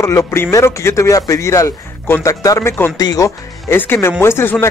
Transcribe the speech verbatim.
lo primero que yo te voy a pedir al contactarme contigo es que me muestres una